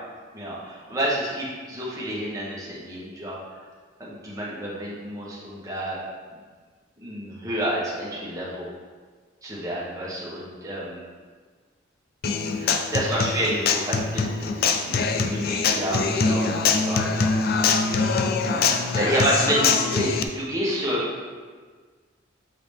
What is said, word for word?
ja. Du weißt, es gibt so viele Hindernisse in jedem Job, ähm, die man überwinden muss, um da, hm, höher als Entry Level zu werden, weißt du? Und, ähm das war schwer genug, halt in in in diesen Jahren auf jeden Fall. Ja, ja, was wenn du gehst zur